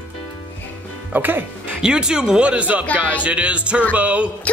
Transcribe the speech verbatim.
Okay. YouTube, what is up, guys? It is Turbo.